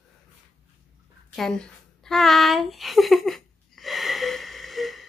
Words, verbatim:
Ken. Hi.